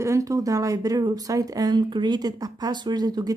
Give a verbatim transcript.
into the library website and created a password to get